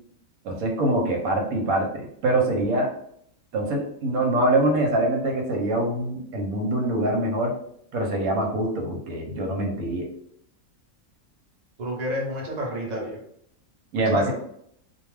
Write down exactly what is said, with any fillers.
Entonces, como que parte y parte. Pero sería, entonces, no, no hablemos necesariamente de que sería un, el mundo un lugar mejor, pero sería más justo porque yo no mentiría. Tú lo que eres una chatarrita, tío. Y Un además, chatarrita.